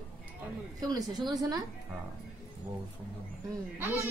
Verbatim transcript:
কেমন হয়েছে? সুন্দর হয়েছে না? হ্যাঁ, বহুত সুন্দর।